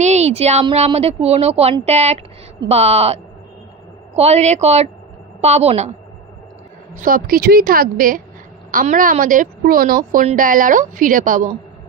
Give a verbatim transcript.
এই যে আমরা আমাদের পুরনো কন্ট্যাক্ট বা কল রেকর্ড পাবো না, সব কিছুই থাকবে, আমরা আমাদের পুরনো ফোন ডায়ালারও ফিরে পাবো।